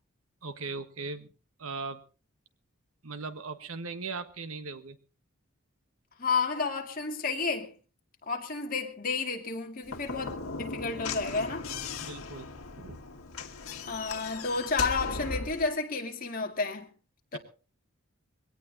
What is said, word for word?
Okay okay. अ, मतलब option देंगे आपके, नहीं दोगे? हाँ मतलब ऑप्शंस चाहिए। ऑप्शंस दे दे ही देती हूँ क्योंकि फिर बहुत डिफिकल्ट हो जाएगा, है ना। बिल्कुल। अ, तो चार ऑप्शन देती हूँ जैसे केबीसी में होते हैं। तो